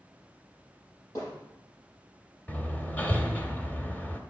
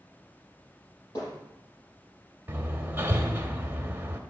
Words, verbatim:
(no speech)